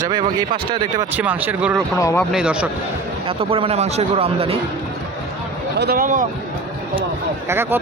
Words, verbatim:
যাবে এবং এই পাশটা দেখতে পাচ্ছি মাংসের গরুর কোনো অভাব নেই দর্শক, এত পরিমাণে মাংসের গরু আমদানি। কাকা কত